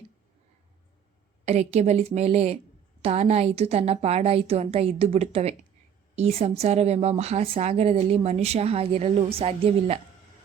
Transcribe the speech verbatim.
ರೆಕ್ಕೆ ಬಲಿತ ಮೇಲೆ ತಾನಾಯಿತು ತನ್ನ ಪಾಡಾಯಿತು ಅಂತ ಇದ್ದು ಬಿಡುತ್ತವೆ. ಈ ಸಂಸಾರವೆಂಬ ಮಹಾಸಾಗರದಲ್ಲಿ ಮನುಷ್ಯ ಹಾಗಿರಲು ಸಾಧ್ಯವಿಲ್ಲ.